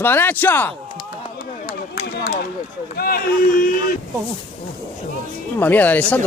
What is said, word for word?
Smanaccia! Mamma mia, Alessandro